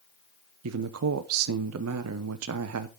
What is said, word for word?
Even the corpse seemed a matter in which I had